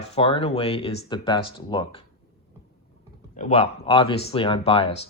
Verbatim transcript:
far and away is the best look. Well, obviously I'm biased.